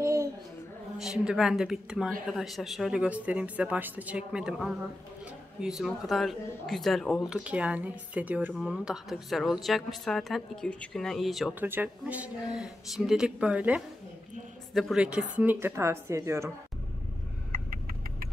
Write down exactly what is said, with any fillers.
Şimdi ben de bittim arkadaşlar. Şöyle göstereyim size. Başta çekmedim ama yüzüm o kadar güzel oldu ki yani hissediyorum bunu. Daha da güzel olacakmış zaten. iki üç güne iyice oturacakmış. Şimdilik böyle. Size burayı kesinlikle tavsiye ediyorum.